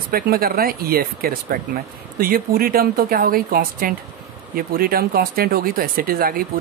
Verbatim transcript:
Respect में कर रहे हैं, ई एफ के रिस्पेक्ट में। तो ये पूरी टर्म तो क्या हो गई, कांस्टेंट, ये पूरी टर्म कांस्टेंट हो गई, तो एस इट इज आ गई।